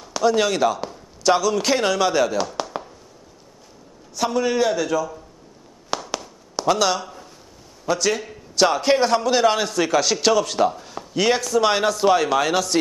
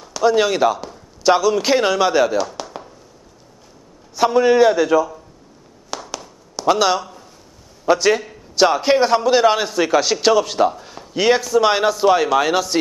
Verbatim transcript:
은 영이다. 자, 그럼 K는 얼마 돼야 돼요? 삼분의 일 돼야 되죠? 맞나요? 맞지? 자, K가 삼분의 일 안 했으니까 식 적읍시다. 이 엑스 마이너스 와이 마이너스